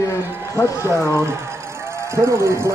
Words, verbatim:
Touchdown, penalty flag.